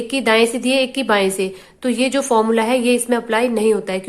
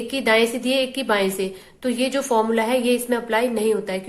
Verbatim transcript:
एक की दाएं से दी है, एक की बाएं से, तो ये जो फॉर्मूला है ये इसमें अप्लाई नहीं होता है।